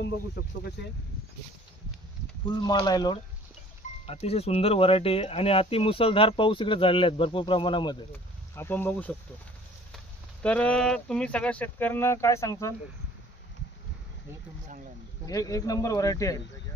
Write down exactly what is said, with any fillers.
बघू शकतो कसे फुल माल आहे लोड, अतिशय सुंदर व्हरायटी आणि अति मुसळधार पाऊस इकडे झालेले आहेत भरपूर प्रमाणामध्ये आपण बघू शकतो। तर तुम्ही सगळ्या शेतकऱ्यांना काय सांगताल? एक एक नंबर व्हरायटी आहे।